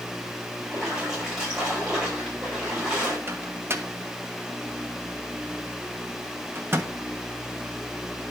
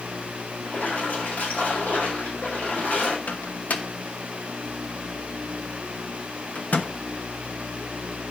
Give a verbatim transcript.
(no speech)